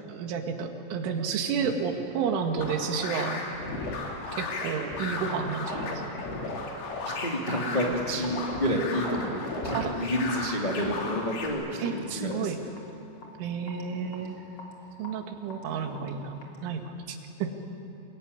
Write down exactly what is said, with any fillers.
じゃあ、けど、あ、でも寿司をポーランドで寿司は結構いいご飯なんじゃないですか。一人単価のちぐらいいいと思う。あ、技術士が出るところだとえ、すごい。えー、そんなところがあるのがいいな。ないわ。